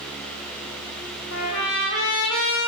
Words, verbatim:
(no speech)